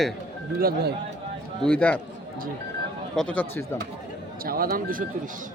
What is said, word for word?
দুই দাঁত ভাই, দুই দাঁত। জি। কত চাচ্ছিস দাম? চাওয়া দাম দুশো তিরিশ।